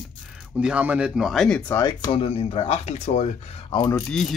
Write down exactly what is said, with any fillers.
Und die haben wir nicht nur eine gezeigt, sondern in drei Achtel Zoll auch noch die hier.